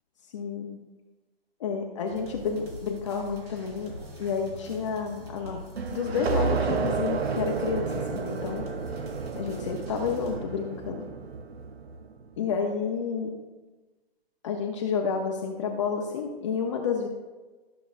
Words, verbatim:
Sim. É, a gente brin brincava muito também, e aí tinha a no dos dois lados tinha vizinho que era criança, assim, então a gente sempre estava junto, brincando. E aí a gente jogava sempre a bola, assim, e uma das